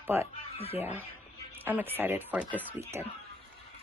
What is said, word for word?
But yeah, I'm excited for this weekend.